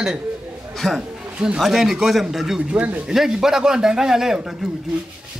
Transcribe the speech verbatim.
Acha nikose mtajuu. Ile kipata kwa ndanganya leo utajuu.